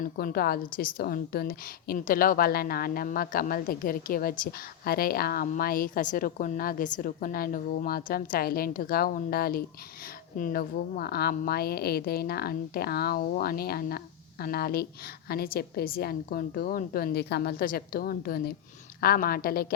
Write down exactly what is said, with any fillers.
అనుకుంటూ ఆలోచిస్తూ ఉంటుంది. ఇంతలో వాళ్ళ నాన్నమ్మ కమల్ దగ్గరికి వచ్చి, అరే ఆ అమ్మాయి కసురుకున్నా గెసురుకున్నా నువ్వు మాత్రం సైలెంట్గా ఉండాలి. నువ్వు ఆ అమ్మాయి ఏదైనా అంటే ఆ ఊ అని అన అనాలి అని చెప్పేసి అనుకుంటూ ఉంటుంది. కమల్తో చెప్తూ ఉంటుంది. ఆ మాటలకి